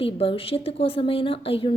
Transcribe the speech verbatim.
భవిష్యత్తు కోసమైనా అయ్యుండొచ్చు.